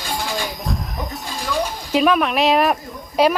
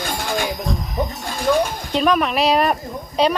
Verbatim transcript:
กินบ้าหมักแน่ครับเอ็ม